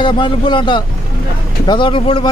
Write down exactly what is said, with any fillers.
మైలుపూలు అంట పెదవటల పూడి